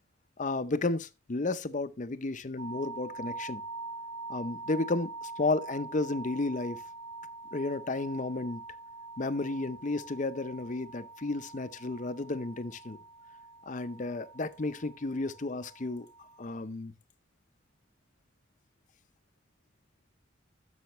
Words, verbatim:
uh, becomes less about navigation and more about connection. Um, they become small anchors in daily life, you know, tying moment, memory, and place together in a way that feels natural rather than intentional. And uh, that makes me curious to ask you, um,